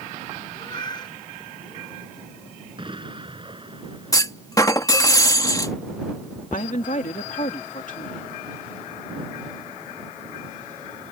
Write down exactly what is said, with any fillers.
I have invited a party for tonight.